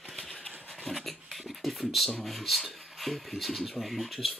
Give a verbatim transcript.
like different sized earpieces as well, not just